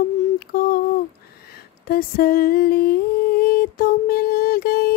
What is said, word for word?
हमको तसल्ली तो मिल गई।